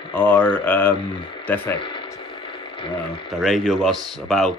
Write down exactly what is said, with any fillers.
or um, defect. Uh, the radio was about